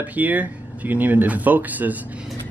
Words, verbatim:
Up here, if you can even, if it focuses,